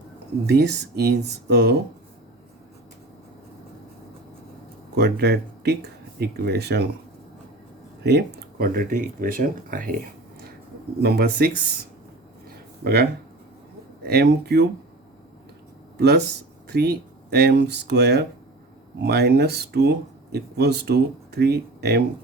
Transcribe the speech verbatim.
This is a quadratic equation. हे quadratic equation आहे. Number six बघा, M cube plus three M square minus two equals to three M